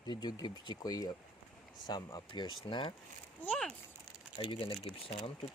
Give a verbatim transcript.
Did you give Chikoy some of your snack? Yes. Are you gonna give some to